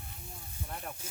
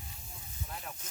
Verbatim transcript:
ได้ดอก